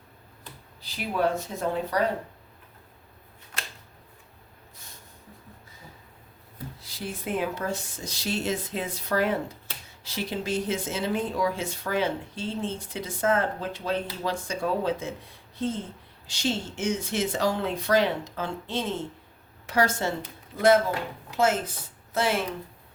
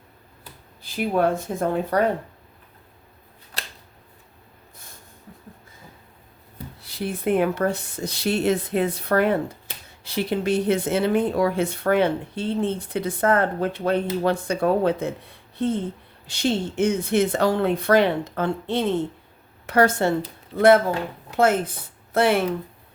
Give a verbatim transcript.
She was his only friend. She's the Empress. She is his friend. She can be his enemy or his friend. He needs to decide which way he wants to go with it. He, she is his only friend on any person, level, place, thing.